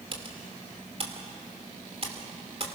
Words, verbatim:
(no speech)